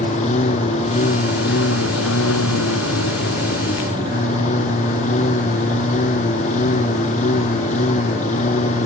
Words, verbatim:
(no speech)